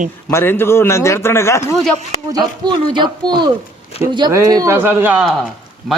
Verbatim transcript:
మరి ఎందుకు నన్ను తిడుతున్నాగా? నువ్వు చెప్పు నువ్వు చెప్పు నువ్వు చెప్పు నువ్వు చెప్పు ప్రసాద్గా